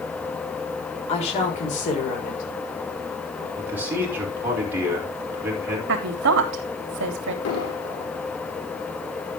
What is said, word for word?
I shall consider of it. With the siege of Potidaea, with Happy thought, says Friend.